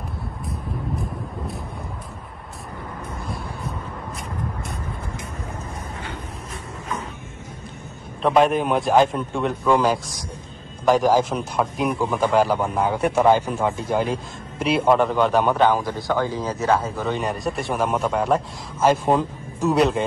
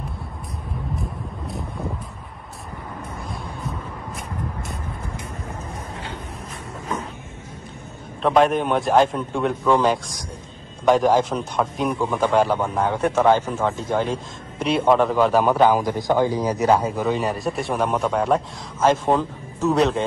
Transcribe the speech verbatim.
Raw by the way म चाहिँ iPhone twelve pro Max by the iPhone thirteen को म तपाईहरुलाई भन्न आएको थिएँ, तर आइफोन थर्टी चाहिँ अहिले प्री अर्डर गर्दा मात्र आउँदो रहेछ। अहिले यहाँ चाहिँ राखेको रहेन रहेछ। त्यसो हुँदा म तपाईहरुलाई आइफोन ट्वेल्भ